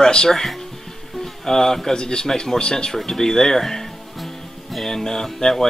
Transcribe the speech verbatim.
compressor because uh, it just makes more sense for it to be there, and uh, that way